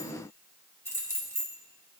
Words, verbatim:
(no speech)